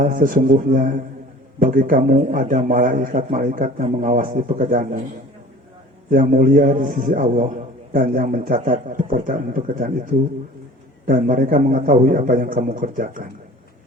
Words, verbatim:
Sesungguhnya bagi kamu ada malaikat-malaikat yang mengawasi pekerjaanmu, yang mulia di sisi Allah dan yang mencatat pekerjaan-pekerjaan itu, dan mereka mengetahui apa yang kamu kerjakan.